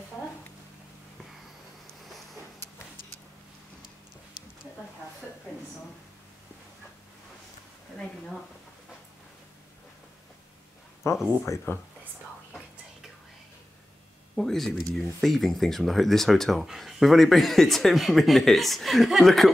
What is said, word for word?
Look like our footprints on, but maybe not. I like the wallpaper. This bowl you can take away. What is it with you and thieving things from the ho this hotel? We've only been here ten minutes. Look at